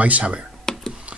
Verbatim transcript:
vais a ver.